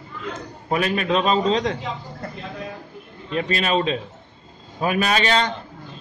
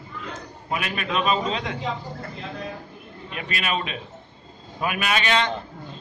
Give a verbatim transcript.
College में drop out हुए थे, ये पिन आउट है, समझ में आ गया?